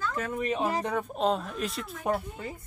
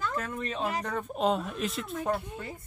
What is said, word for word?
Can we order? Oh, is it for free?